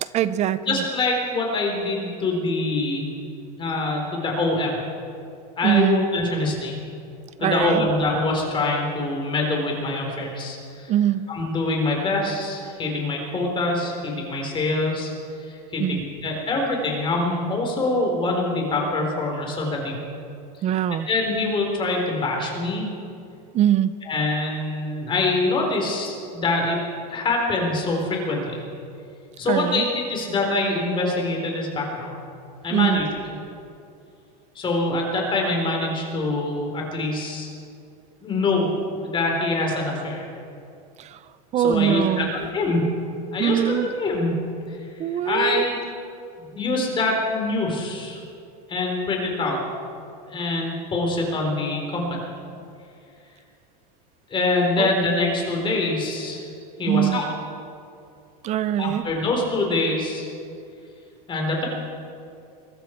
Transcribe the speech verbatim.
Exactly. Just like what I did to the uh to the O M. I won't Mm. mention his name. To All the right. O M that was trying to meddle with my affairs. Mm. I'm doing my best, hitting my quotas, hitting my sales, hitting Mm. uh, everything. I'm also one of the top performers on the league. And Wow. then he will try to bash me. Mm. And I noticed that it happened so frequently. So All what I right. did is that I investigated his background. I managed Mm. to. So at that time, I managed to at least know that he has an affair. Oh So I used that no. on him. I used it Mm. on him. I What? used that news and print it out and post it on the company. And Oh. then the next two days, he was Mm. out. All right. After those two days, and the